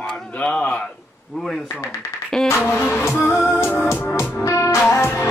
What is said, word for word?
my God. Ruining the song.